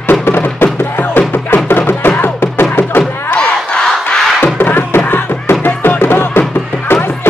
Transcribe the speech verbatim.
แล้วใกล้จบแล้วนั่งยังในโซนหกเอาให้เสี